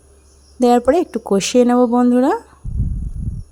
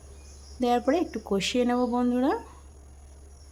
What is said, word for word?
দেওয়ার পরে একটু কষিয়ে নেব বন্ধুরা।